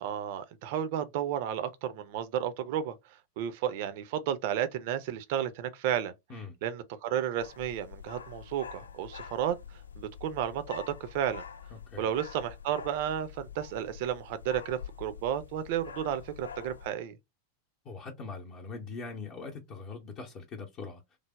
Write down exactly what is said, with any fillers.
آه، أنت حاول بقى تدوّر على أكتر من مصدر أو تجربة، ويف يعني يُفضّل تعليقات الناس اللي اشتغلت هناك فعلًا، إمم. لأن التقارير الرسمية من جهات موثوقة أو السفارات بتكون معلوماتها أدق فعلًا، أوكي. ولو لسه محتار بقى فأنت اسأل أسئلة محددة كده في الجروبات وهتلاقي ردود على فكرة بتجارب حقيقية. هو حتى مع المعلومات دي يعني أوقات التغيرات بتحصل كده بسرعة،